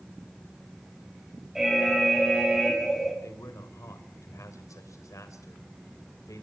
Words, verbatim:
They were not harmed in housing such as Aston. They